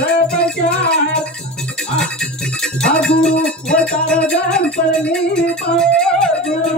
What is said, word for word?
गुरु वो तारा जान पर नहीं पाओ।